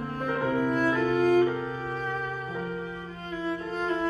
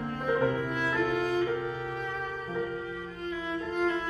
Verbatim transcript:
(no speech)